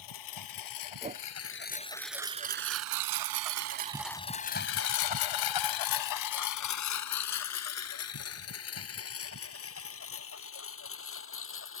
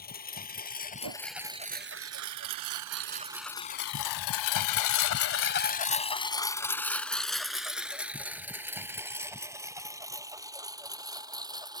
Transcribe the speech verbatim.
(no speech)